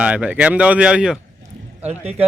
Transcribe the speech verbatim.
હા ભાઈ કેમ દાવથી આવ્યો? અર્ટિકા